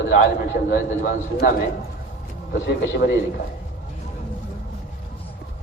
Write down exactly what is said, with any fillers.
आलिम शेख ज़ाहिद दीवान सुन्ना में तस्वीर कशी बरी लिखा है।